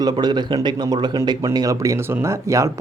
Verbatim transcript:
சொல்லப்படுகிற ஹென்டெக் நம்பரோட ஹென்டெக் பண்ணிங்கள் அப்படின்னு சொன்னால் யாழ்ப்பாணம்